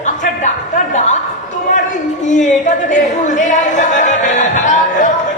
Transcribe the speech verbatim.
আচ্ছা ডাক্তার দা, তোমার ওই এটা তো